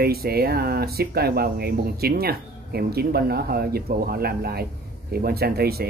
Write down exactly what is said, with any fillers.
Đây sẽ ship vào ngày mùng chín nha, ngày mùng chín bên đó dịch vụ họ làm lại thì bên Santri sẽ